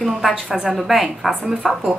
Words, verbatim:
que não tá te fazendo bem, faça-me o favor.